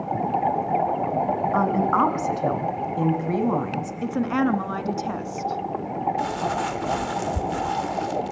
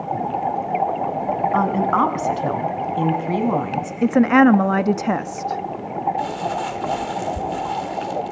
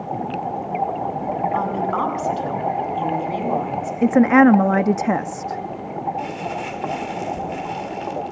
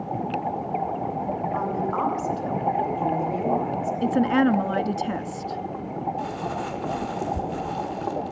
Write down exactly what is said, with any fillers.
On an opposite hill, in three lines. It's an animal I detest.